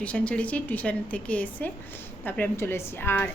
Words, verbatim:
Tuition ছেড়েছি, tuition থেকে এসে তারপরে আমি চলে এসেছি। আর